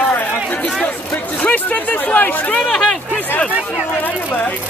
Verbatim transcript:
Alright, I think he's got some pictures. Kristen, this way, straight ahead, Kristen!